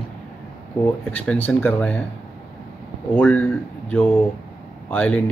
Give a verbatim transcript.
को एक्सपेंशन कर रहे हैं। ओल्ड जो ऑयल इंडिया